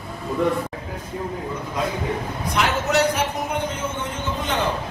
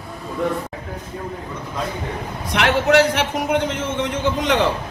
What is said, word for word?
সাহেব উপরে সাহেব ফোন করেছে, মিজুকে মিজুকে ফোন লাগাও।